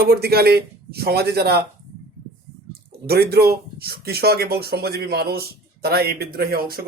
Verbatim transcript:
পরবর্তীকালে সমাজে যারা দরিদ্র কৃষক এবং শ্রমজীবী মানুষ তারা এই বিদ্রোহে অংশ